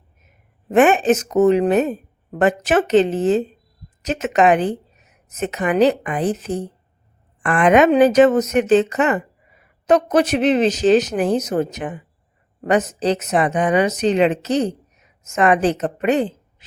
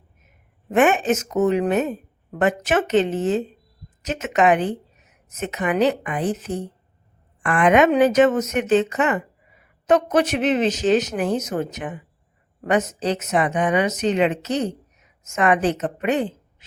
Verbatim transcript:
वह स्कूल में बच्चों के लिए चित्रकारी सिखाने आई थी। आरव ने जब उसे देखा तो कुछ भी विशेष नहीं सोचा, बस एक साधारण सी लड़की, सादे कपड़े,